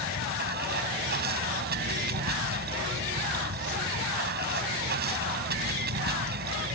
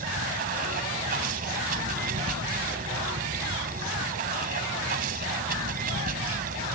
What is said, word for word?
(no speech)